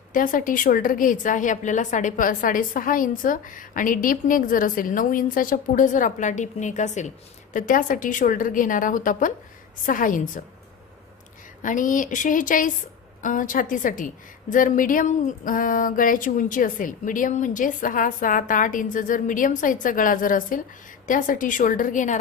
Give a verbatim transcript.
त्यासाठी शोल्डर घ्यायचा आहे आपल्याला साडे साडेसहा इंच आणि डीप नेक जर असेल नऊ इंचाच्या पुढे जर आपला डीप नेक असेल तर त्यासाठी शोल्डर घेणार आहोत आपण सहा इंच। आणि शेहेचाळीस छातीसाठी जर मीडियम गळ्याची उंची असेल, मीडियम म्हणजे सहा सात आठ इंच जर मीडियम साईजचा गळा जर असेल त्यासाठी शोल्डर घेणार